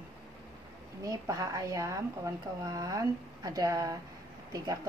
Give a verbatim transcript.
Ini paha ayam, kawan-kawan. Ada tiga